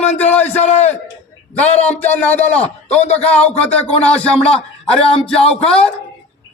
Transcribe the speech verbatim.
मंत्र्याला इशारा आहे, जर आमच्या नादाला तो तो काय अवखत आहे कोण हा शामडा, अरे आमची अवखत